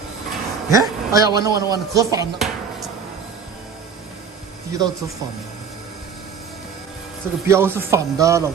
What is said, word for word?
哎，哎呀，完了完了完了，折反了，滴到折反了，这个标是反的，老。